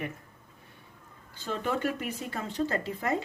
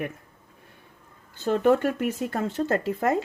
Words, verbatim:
So total P C comes to thirty-five